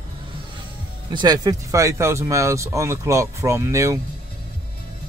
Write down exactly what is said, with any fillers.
It said fifty-five thousand miles on the clock from new.